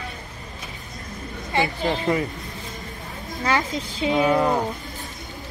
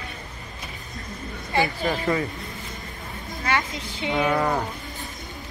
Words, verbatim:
Packing. Nasce cheiro. Ah.